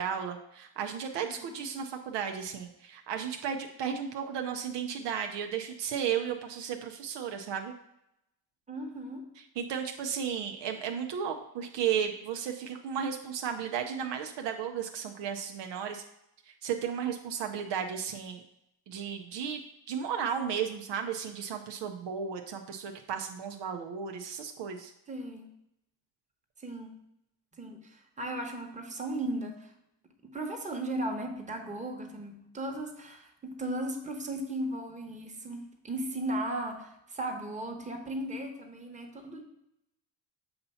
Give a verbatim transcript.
aula, a gente até discute isso na faculdade, assim, a gente perde, perde um pouco da nossa identidade, eu deixo de ser eu e eu passo a ser professora, sabe? Uhum. Então, tipo assim, é, é muito louco, porque você fica com uma responsabilidade, ainda mais as pedagogas, que são crianças menores, você tem uma responsabilidade, assim, de, de, de moral mesmo, sabe? Assim, de ser uma pessoa boa, de ser uma pessoa que passa bons valores, essas coisas. Sim, sim, sim. Ah, eu acho uma profissão linda. Professor no geral, né? Pedagoga também. Todas, todas as profissões que envolvem isso. Ensinar, sabe, o outro e aprender também, né? Tudo